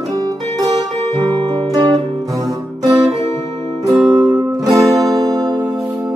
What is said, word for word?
(no speech)